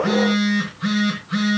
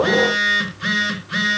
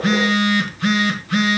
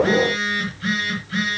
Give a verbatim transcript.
(no speech)